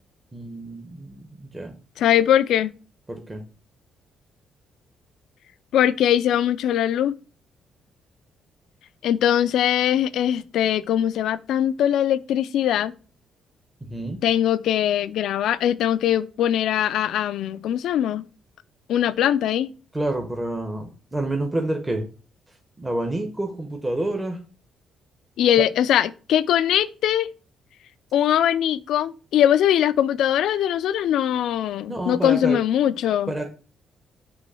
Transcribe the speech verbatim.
Mm, ya, ¿Sabe por qué? ¿por qué? Porque ahí se va mucho la luz. Entonces, este, como se va tanto la electricidad, Ujú. tengo que grabar, eh, tengo que poner a, a- a, mm, ¿cómo se llama? Una planta ahí. Claro, para al menos prender qué. Abanicos, computadoras. Y, el- o sea, que conecte un abanico. Y después vi las computadoras de nosotros no, No, no para, consumen car- mucho. para